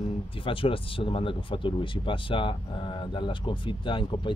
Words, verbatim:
Ti faccio la stessa domanda che ho fatto lui, si passa uh, dalla sconfitta in Coppa